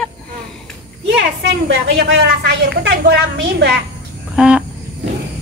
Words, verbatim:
Iya, sen mbak, kaya kaya lah sayur, ku tak golam mie mbak. Kak.